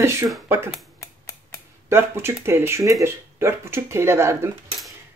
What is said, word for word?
Şu bakın. dört buçuk TL. Şu nedir? dört buçuk TL verdim.